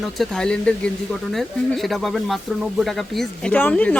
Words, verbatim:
হচ্ছে থাইল্যান্ডের গেঞ্জি কটনের, সেটা পাবেন মাত্র নব্বই টাকা পিস।